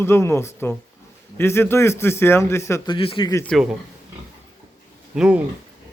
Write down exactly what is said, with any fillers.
давно сто. Якщо то і сто сімдесят, тоді скільки цього? Ну,